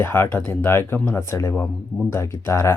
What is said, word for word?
ಆಟದಿಂದ ಗಮನ ಸೆಳೆಯುವ ಮುಂದಾಗಿದ್ದಾರೆ.